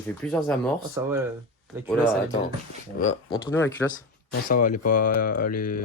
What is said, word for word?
J'ai fait plusieurs amorces. Ah, ça va, la culasse, oh là, elle attends. est belle. Ouais. Montre-nous la culasse. Non, ça va, elle est pas... Elle est...